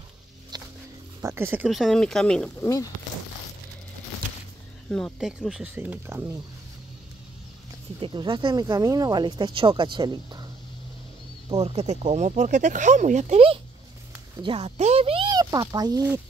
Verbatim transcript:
para que se cruzan en mi camino. Pues mira, no te cruces en mi camino. Si te cruzaste en mi camino, valiste choca, Chelito. Porque te como, porque te como, ya te vi. Ya te vi, papayito.